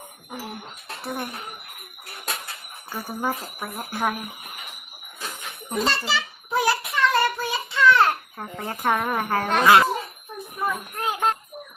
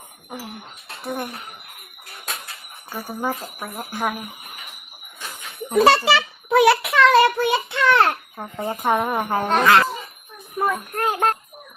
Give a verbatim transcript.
Aku mati payat hai. Dah cắt payat thao le payat tha. Payat thao là hai. Một hai ba.